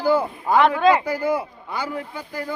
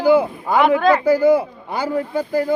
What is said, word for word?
ಆರುನೂರ ಇಪ್ಪತ್ತೈದು ಆರುನೂರ ಇಪ್ಪತ್ತೈದು